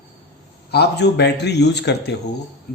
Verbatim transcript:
आप जो battery use करते हो